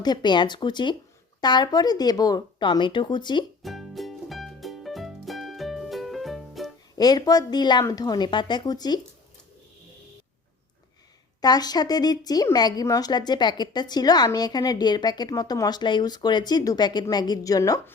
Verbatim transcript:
মধ্যে পেঁয়াজ কুচি, তারপরে দেব টমেটো কুচি, এরপর দিলাম ধনেপাতা কুচি, তার সাথে দিচ্ছি ম্যাগি মশলার যে প্যাকেটটা ছিল, আমি এখানে দেড় প্যাকেট মতো মশলা ইউজ করেছি দু প্যাকেট ম্যাগির জন্য।